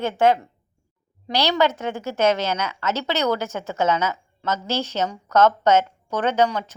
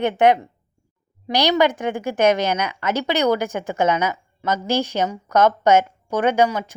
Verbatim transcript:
இதை மேம்படுத்துறதுக்கு தேவையான அடிப்படை ஊட்டச்சத்துக்களான மக்னீசியம், காப்பர், புரதம் மற்றும்